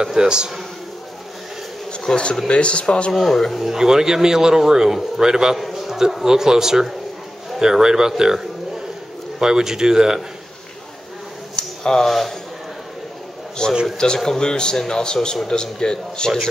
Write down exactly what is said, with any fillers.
At this as close to the base as possible, or you want to give me a little room right about the, a little closer there, right about there. Why would you do that? Uh, so it doesn't come loose, and also so it doesn't get